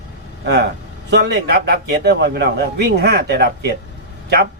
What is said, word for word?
อ่าส่วนเลขดับดับเจ็ดเด้อพ่อพี่น้องเด้อวิ่งห้าแต่ดับเจ็ดจับ